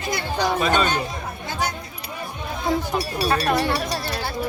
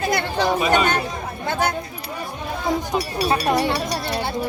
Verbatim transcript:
Bye bye.